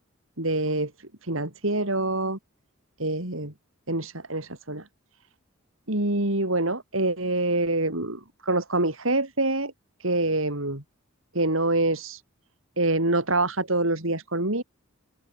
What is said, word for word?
de fi- financiero, eh, en esa, en esa zona. Y bueno, eh, conozco a mi jefe, que, que no es, eh, no trabaja todos los días conmigo,